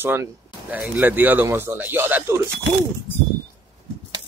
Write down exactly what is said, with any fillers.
one, and let the other ones know, like, yo, that dude is cool.